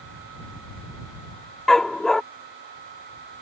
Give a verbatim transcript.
(no speech)